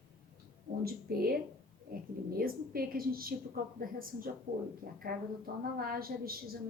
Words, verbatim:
onde P é aquele mesmo P que a gente tinha para o cálculo da reação de apoio, que é a carga total na laje, Lx é